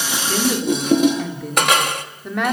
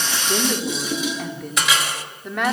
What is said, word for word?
in the water and then the man